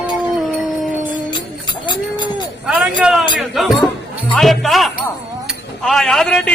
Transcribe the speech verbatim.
ఆ యొక్క ఆ యాదరెడ్డి